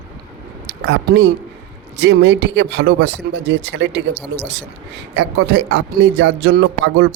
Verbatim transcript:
আপনি যে মেয়েটিকে ভালোবাসেন বা যে ছেলেটিকে ভালোবাসেন, এক কথায় আপনি যার জন্য পাগল